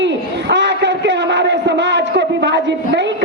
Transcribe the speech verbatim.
आकर के हमारे समाज को विभाजित नहीं